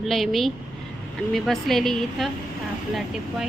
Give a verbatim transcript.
लय मी आणि मी बसलेली इथं आपला टिपवाय